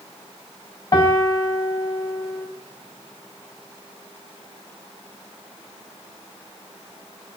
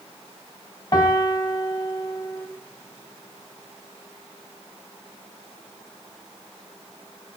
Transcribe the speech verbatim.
(no speech)